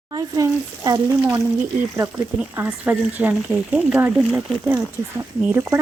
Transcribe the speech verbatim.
Hi friends, early morning ఈ ప్రకృతిని ఆస్వాదించడానికి అయితే గార్డెన్లోకి అయితే వచ్చేసాం. మీరు కూడా